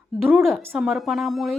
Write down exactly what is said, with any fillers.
दृढ समर्पणामुळे